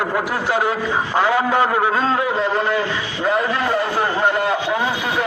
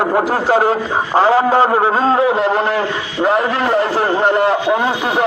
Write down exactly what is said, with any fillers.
পঁচিশ তারিখ আরামবাগ রবীন্দ্র ভবনে ড্রাইভিং লাইসেন্স মেলা অনুষ্ঠিত।